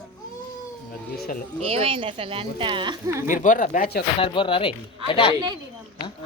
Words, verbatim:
ఏమైంది అసలు అంతా? మీరు బోర్రా బ్యాచ్ ఒకసారి బోర్రా రే.